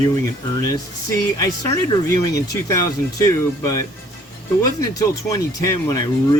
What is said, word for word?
reviewing in earnest. See, I started reviewing in two thousand two, but it wasn't until twenty ten when I really